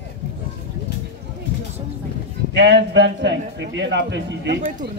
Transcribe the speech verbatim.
quinze vingt-cinq, c'est bien apprécisé.